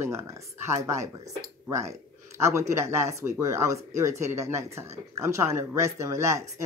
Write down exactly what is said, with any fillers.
on us, high vibers, right? I went through that last week where I was irritated at nighttime. I'm trying to rest and relax.